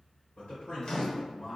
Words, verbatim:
But the prince